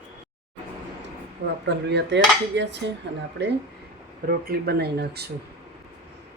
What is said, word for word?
તો આપણા લુયા તૈયાર થઈ ગયા છે અને આપણે રોટલી બનાવી નાખશું.